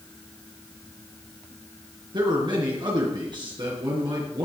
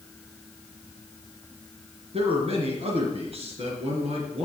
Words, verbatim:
There are many other beasts that one might